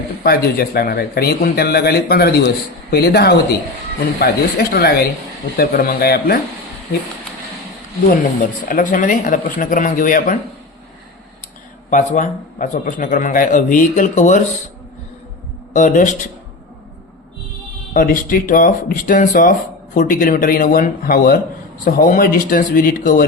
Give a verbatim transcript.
पाच दिवस जास्त लागणार आहेत, कारण एकूण त्यांना लागायले पंधरा दिवस, पहिले दहा होते म्हणून पाच दिवस एक्स्ट्रा लागायले. उत्तर क्रमांक आहे आपला हे दोन नंबर्स लक्षामध्ये. आता प्रश्न क्रमांक घेऊया आपण पाचवा. पाचवा प्रश्न क्रमांक आहे अ vehicle covers a dust a district of distance of forty kilometre in one hour, so how much distance will it cover